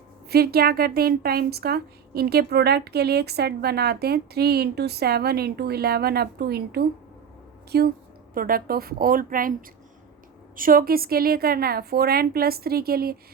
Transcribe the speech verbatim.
फिर क्या करते हैं इन प्राइम्स का, इनके प्रोडक्ट के लिए एक सेट बनाते हैं, three into seven into eleven up two into Q, product of all primes. Show किसके लिए करना है, फोर एन प्लस थ्री के लिए।